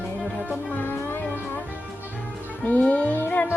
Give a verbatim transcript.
ในแถวต้นไม้นะคะนี่ท่าน